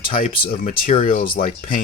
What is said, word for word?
types of materials like paint